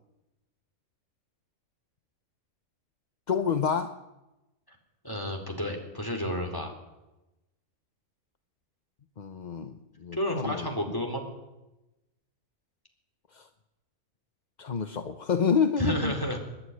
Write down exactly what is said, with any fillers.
周润发。呃，不对，不是周润发。嗯，这个周润发唱过创作歌吗？唱的少。